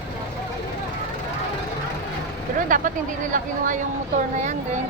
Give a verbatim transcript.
Pero dapat hindi nila kinuha yung motor na yan, guys.